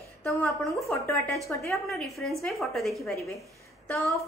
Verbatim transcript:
तो मुझे आपको फोटो अटैच करदेवी, आप रेफरेंस में फोटो देखिपारे। तो